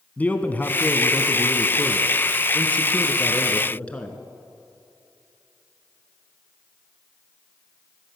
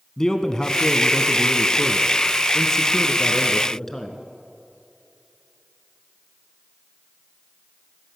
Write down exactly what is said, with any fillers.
The opened half door went over the early corridor, and secured at that angle for the time.